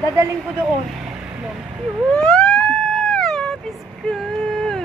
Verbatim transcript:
Dadaling ko doon. Wow! Bisko!